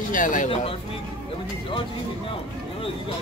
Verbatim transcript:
Yeah, like what?